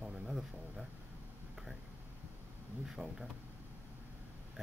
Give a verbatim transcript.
On another folder, create new folder.